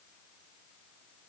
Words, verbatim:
(no speech)